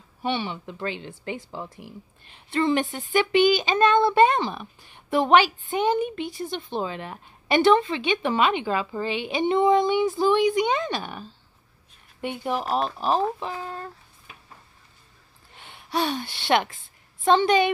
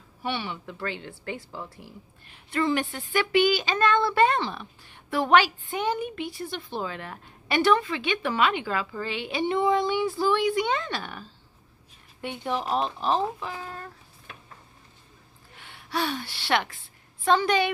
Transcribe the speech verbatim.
home of the bravest baseball team, through Mississippi and Alabama, the white sandy beaches of Florida, and don't forget the Mardi Gras parade in New Orleans, Louisiana. They go all over. Ah, shucks. Someday